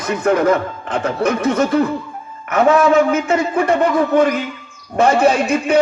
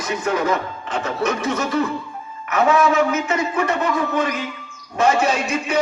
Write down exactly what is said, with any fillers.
शिक्षण ना आता बघ तुझं तू आवा आवा मी तरी कुठं बघू पोरगी माझी आई जिथे